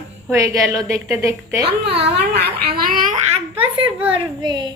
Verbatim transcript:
হয়ে গেল দেখতে দেখতে। আমার আমার আট বছর পড়বে।